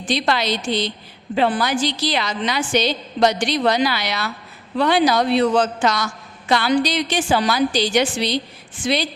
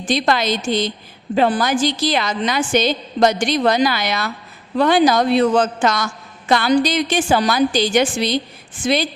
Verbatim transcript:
सिद्धि पाई थी। ब्रह्मा जी की आज्ञा से बद्री वन आया। वह नव युवक था, कामदेव के समान तेजस्वी, श्वेत